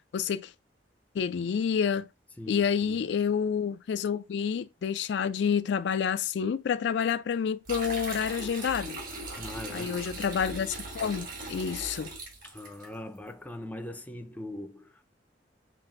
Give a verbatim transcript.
você queria. E Sim, sim. aí eu resolvi deixar de trabalhar assim para trabalhar para mim com horário agendado. Ah, Aí hoje eu é. trabalho dessa forma. Isso. Ah, bacana. Mas assim, tu